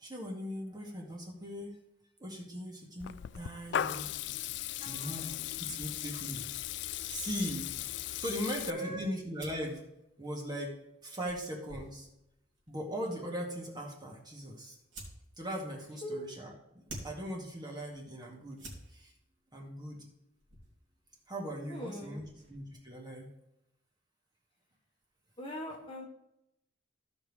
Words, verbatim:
Ṣé ìwọ ni boyfriend tó sọ pé ó ṣe kíní ó ṣe kíní? No, it's not taking it. See, so the moment that he did me feel alive was like five seconds. But all the other things after, Jesus. So that's my full story, Sha. I don't want to feel alive again. I'm good. I'm good. How about you? What's the Hmm. most you feel you feel alive? Well, um,